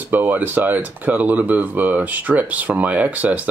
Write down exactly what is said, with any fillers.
bow, I decided to cut a little bit of uh, strips from my excess